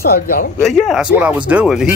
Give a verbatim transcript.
Yeah, that's what I was doing. He